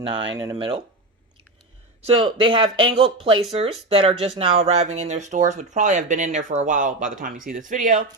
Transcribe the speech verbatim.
nine in the middle. So they have angled placers that are just now arriving in their stores, which probably have been in there for a while by the time you see this video.